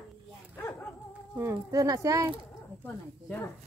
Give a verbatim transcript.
Ừ, từ nãy xe ai?